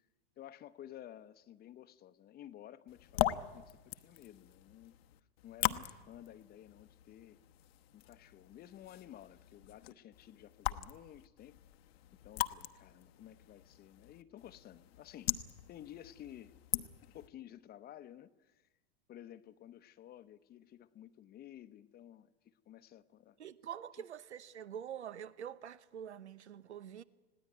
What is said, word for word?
eu acho uma coisa, assim, bem gostosa, né? Embora, como eu te falei, a princípio eu tinha medo, né? Não, não era muito fã da ideia, não, de ter um cachorro. Mesmo um animal, né? Porque o gato eu tinha tido já fazia muito tempo. Então eu falei, caramba, como é que vai ser, né? E tô gostando. Assim, tem dias que um pouquinho de trabalho, né? Por exemplo, quando chove aqui, ele fica com muito medo, então fica, começa a... E como que você chegou? Eu, eu particularmente, no Covid,